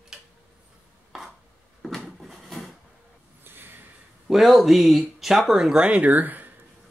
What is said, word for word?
Well, the chopper and grinder